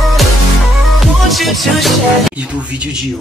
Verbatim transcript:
E do vídeo de hoje.